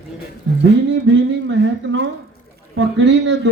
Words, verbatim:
ભીની ભીની મહેકનો પકડીને